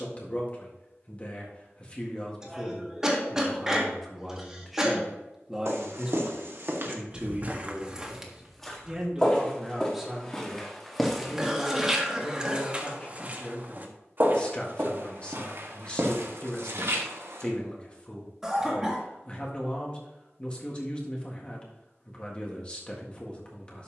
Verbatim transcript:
stopped abruptly, and there, a few yards before them, was a highway from Wylam to Sherwood, lying at this point between two easy roads. The end of half an hour of silence there, he strapped down on his side, and he stood irresolute, feeling like a fool. I have no arms, no skill to use them if I had, replied the other, stepping forth upon the path.